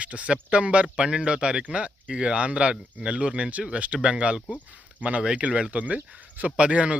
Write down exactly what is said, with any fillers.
September పన్నెండో తారీఖున ఈ ఆంధ్ర నెల్లూరు నుంచి వెస్ట్ బెంగాల్కు మన వెహికల్ వెళ్తుంది. సో పదిహేను